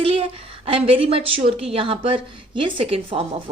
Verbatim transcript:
इसलिए I am very much sure कि यहाँ पर ये सेकेंड फॉर्म ऑफ